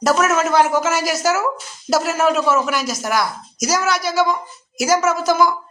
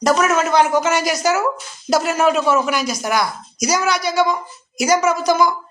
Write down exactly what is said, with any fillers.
డబ్బున్నటువంటి వారికి ఒక న్యాయం చేస్తారు, డబ్బులు ఉన్నటువంటి ఒక న్యాయం చేస్తారా? ఇదేం రాజ్యాంగమో, ఇదేం ప్రభుత్వమో?